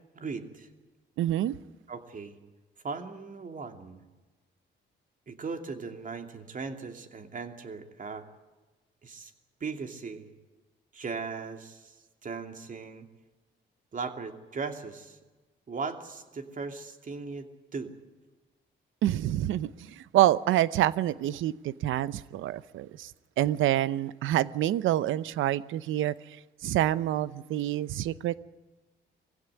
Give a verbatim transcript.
Agreed. Mm-hmm. Okay, fun one. We go to the nineteen twenties and enter a speakeasy, jazz, dancing, elaborate dresses. What's the first thing you do? Well, I had definitely hit the dance floor first, and then I'd mingle and try to hear some of the secret